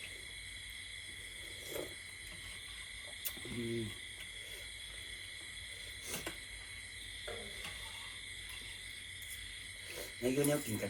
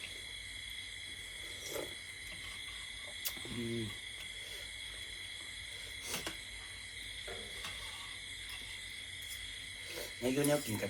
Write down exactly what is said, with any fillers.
ในยูเนี่ยกินกับ